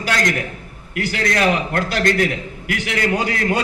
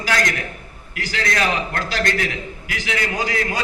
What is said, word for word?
ಉಂಟಾಗಿದೆ. ಈ ಸರಿ ಹೊಡೆತ ಬಿದ್ದಿದೆ. ಈ ಸರಿ ಮೋದಿ ಮೋದಿ